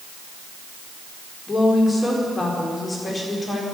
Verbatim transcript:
Blowing soap bubbles, especially trying